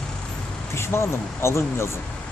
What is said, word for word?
Pişmanım alın yazın.